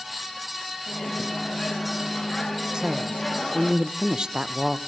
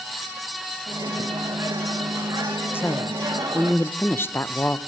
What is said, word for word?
So, when you had finished that walk